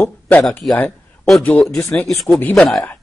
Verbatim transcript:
पैदा किया है और जो जिसने इसको भी बनाया है।